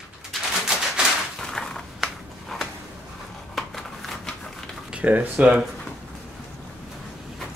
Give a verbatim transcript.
Okay, so